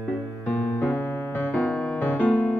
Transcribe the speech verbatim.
(no speech)